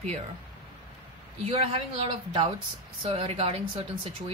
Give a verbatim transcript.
peer. You are having a lot of doubts so regarding certain situations.